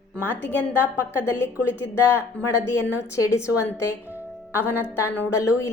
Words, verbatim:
ಮಾತಿಗೆಂದ ಪಕ್ಕದಲ್ಲಿ ಕುಳಿತಿದ್ದ ಮಡದಿಯನ್ನು ಛೇಡಿಸುವಂತೆ ಅವನತ್ತ ನೋಡಲೂ ಇಲ್ಲ.